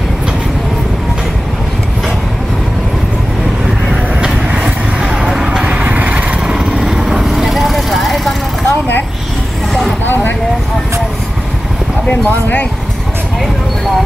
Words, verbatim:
Đâu mẹ? Con đâu mẹ? Ở bên mòn ngay.